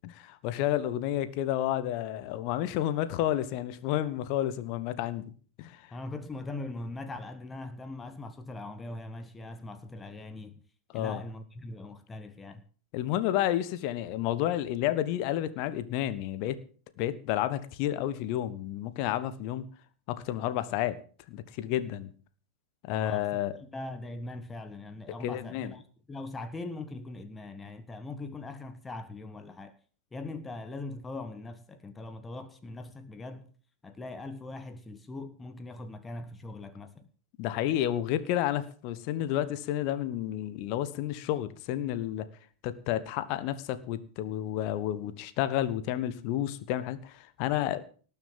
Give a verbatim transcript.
واشغل اغنيه كده واقعد أ- وما اعملش مهمات خالص، يعني مش مهم خالص المهمات عندي. انا ما كنتش مهتم بالمهمات على قد ان انا اهتم اسمع صوت العربيه وهي ماشيه، اسمع صوت الاغاني. لا اه. الموضوع كان بيبقى مختلف يعني. المهم بقى يا يوسف، يعني موضوع اللعبه دي قلبت معايا بادمان، يعني بقيت بقيت بلعبها كتير قوي في اليوم، ممكن العبها في اليوم اكتر من اربع ساعات، ده كتير جدا. اه بصراحة آه. ده ده ادمان فعلا يعني. اربع كده ساعات ده ادمان. لو لو ساعتين ممكن يكون ادمان يعني. انت ممكن يكون اخرك ساعة في اليوم ولا حاجة. يا ابني انت لازم تطور من نفسك. انت لو ما طورتش من نفسك بجد هتلاقي الف واحد في السوق ممكن ياخد مكانك في شغلك مثلا. ده حقيقي، وغير كده انا في السن دلوقتي، السن ده من اللي هو سن الشغل، سن ال... تت- تحقق نفسك وت... و... و... وتشتغل وتعمل فلوس وتعمل حاجات. انا